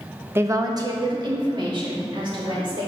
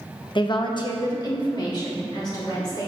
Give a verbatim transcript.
They volunteered little information as to whence they